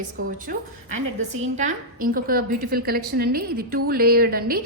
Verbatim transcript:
చేసుకోవచ్చు. And at the same time ఇంకొక beautiful collection అండి, ఇది టూ లేయర్డ్ అండి.